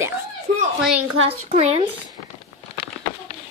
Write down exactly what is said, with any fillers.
Yeah. Playing Clash of Clans.